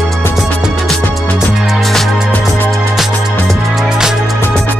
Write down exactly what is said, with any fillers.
(no speech)